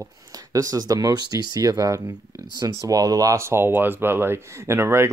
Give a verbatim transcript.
This is the most D C I've had since, well, the last haul was, but like in a regular